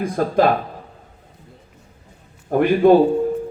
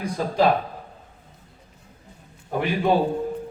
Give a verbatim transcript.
सत्ता अभिजित भाऊ